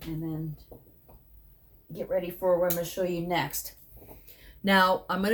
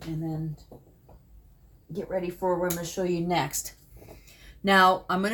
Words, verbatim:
and then get ready for what I'm going to show you next. Now, I'm going to